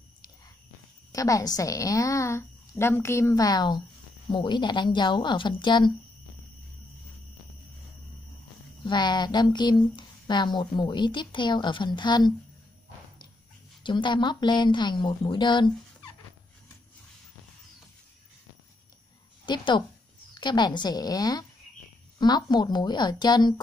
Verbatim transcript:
Các bạn sẽ đâm kim vào mũi đã đánh dấu ở phần chân và đâm kim vào một mũi tiếp theo ở phần thân. Chúng ta móc lên thành một mũi đơn. Tiếp tục các bạn sẽ móc một mũi ở chân